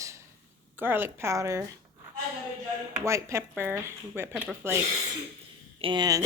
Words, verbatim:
garlic powder, white pepper, red pepper flakes, and